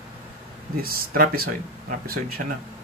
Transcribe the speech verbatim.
This trapezoid. Trapezoid siya na.